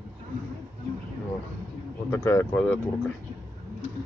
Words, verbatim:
Вот, вот такая клавиатурка.